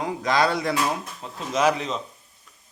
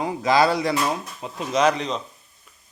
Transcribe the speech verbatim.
గారెలు తిన్నాం. మొత్తం గారెలు ఇగో